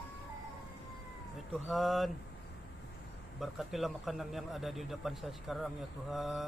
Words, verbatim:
Ya Tuhan, berkatilah makanan yang ada di depan saya sekarang ya Tuhan.